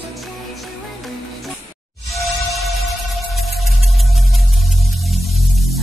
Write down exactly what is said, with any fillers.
(no speech)